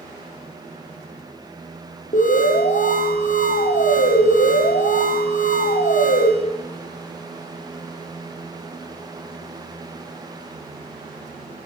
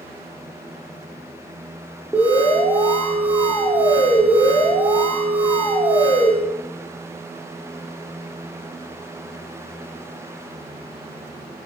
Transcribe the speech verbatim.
(no speech)